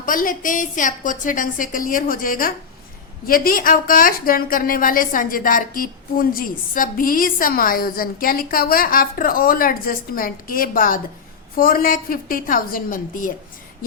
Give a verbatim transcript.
पढ़ लेते हैं, इससे आपको अच्छे ढंग से क्लियर हो जाएगा। यदि अवकाश ग्रहण करने वाले साझेदार की पूंजी सभी समायोजन, क्या लिखा हुआ है, आफ्टर ऑल एडजस्टमेंट के बाद फोर लैख फिफ्टी थाउजेंड बनती है।